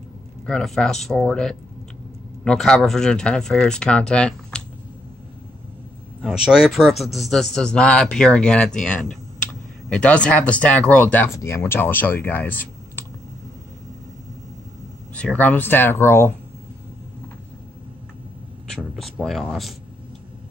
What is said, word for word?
I'm gonna fast forward it. No copy for intended for your content. I'll show you proof that this, this does not appear again at the end. It does have the static roll of death at the end, which I will show you guys. So here comes the static roll. Turn the display off.